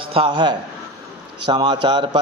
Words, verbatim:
व्यवस्था है। समाचार पत्र